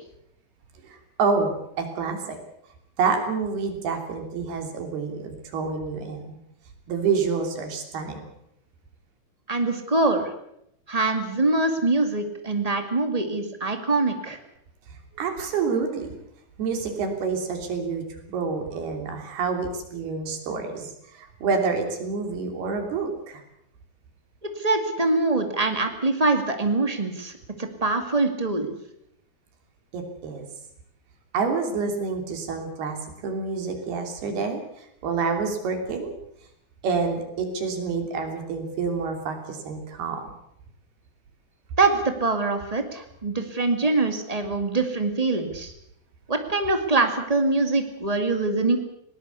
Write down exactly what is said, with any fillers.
Oh, a classic. That movie definitely has a way of drawing you in. The visuals are stunning. And the score. Hans Zimmer's music in that movie is iconic. Absolutely. Music can play such a huge role in uh, how we experience stories, whether it's a movie or a book. It sets the mood and amplifies the emotions. It's a powerful tool. It is. I was listening to some classical music yesterday while I was working, and it just made everything feel more focused and calm. That's the power of it. Different genres evoke different feelings. What kind of classical music were you listening?